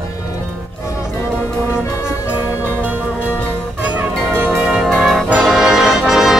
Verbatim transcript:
(no speech)